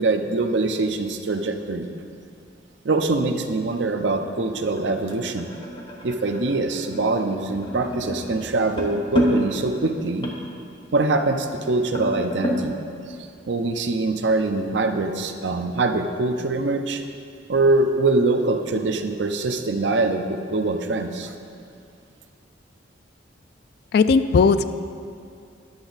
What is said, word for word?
guide globalization's trajectory. It also makes me wonder about cultural evolution. If ideas, values, and practices can travel globally so quickly, what happens to cultural identity? Will we see entirely new hybrids, um, hybrid culture emerge, or will local tradition persist in dialogue with global trends? I think both